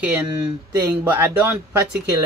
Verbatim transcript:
thing, but I don't particularly